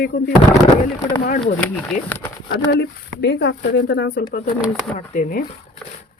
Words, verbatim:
ಬೇಕು ಅಂತ ಕೈಯಲ್ಲಿ ಕೂಡ ಮಾಡ್ಬೋದು ಹೀಗೆ. ಅದರಲ್ಲಿ ಬೇಕಾಗ್ತದೆ ಅಂತ ನಾನು ಸ್ವಲ್ಪ ಅದನ್ನು ಯೂಸ್ ಮಾಡ್ತೇನೆ.